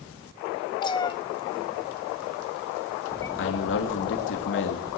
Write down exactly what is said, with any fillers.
Ayollar o'zimdek tepmaydi.